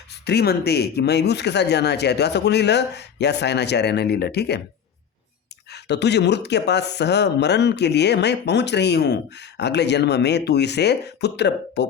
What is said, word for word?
स्त्री म्हणते कि मैं भी उसके साथ जाना चाहते हो, असं कोणी लिहिलं? या सायणाचार्यानं लिहिलं. ठीक आहे. तो तुझे मृत के पास सह मरण के लिए मैं पहुंच रही हूँ, अगले जन्म में तू इसे पुत्र